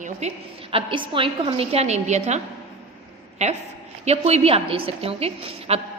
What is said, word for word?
Okay. अब इस point को हमने क्या नेम दिया था, एफ, या कोई भी आप दे सकते हैं। ओके। अब